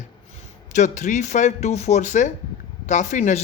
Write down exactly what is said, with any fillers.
जो three five to four से काफ़ी नज़दीक